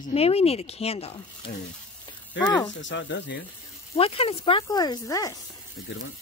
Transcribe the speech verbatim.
Maybe we need a candle. There oh. it is. That's how it does, yeah. What kind of sparkler is this? A good one.